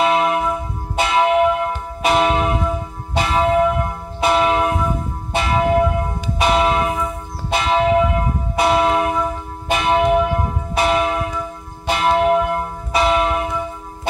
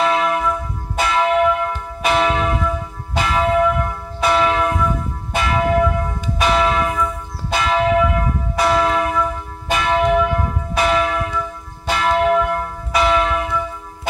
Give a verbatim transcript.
(no speech)